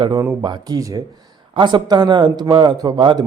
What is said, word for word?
કાઢવાનું બાકી છે. આ સપ્તાહના અંતમાં અથવા બાદ